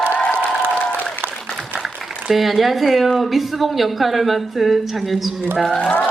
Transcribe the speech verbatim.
네, 안녕하세요. 미스봉 역할을 맡은 장현주입니다.